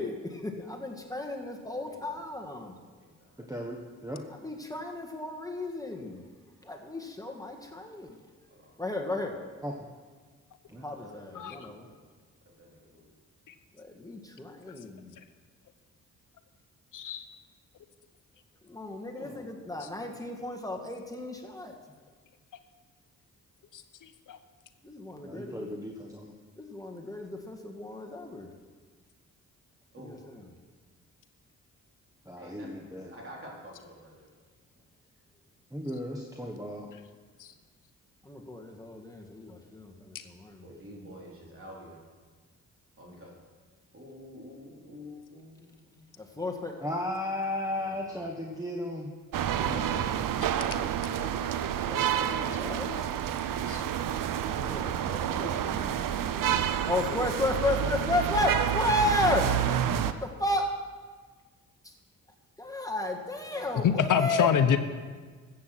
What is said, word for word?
I've been training this whole time. But that, yep. I've been training for a reason. Let me show my training. Right here, right here. Oh. Pop his ass, you know. Let me train. Come on, nigga, this nigga got nineteen points off eighteen shots. This is one of the greatest. Played good defense on him. This is one of the greatest defensive ones ever. Oh. Nah, he ain't bad. I got got fucked over. I'm good. It's twenty ball. I'm recording this whole game so we watch film. So it's gonna run. The D boy is just out here. Oh, we got. Ooh. A floor spray. Ah, I tried to get him. Oh, square, square, square, square, square, square, square! What the fuck? God damn! I'm trying to get.